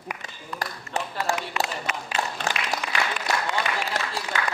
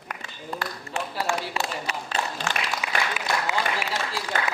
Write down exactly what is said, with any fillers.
doctor Habibur Rahman बहुत मेहनत की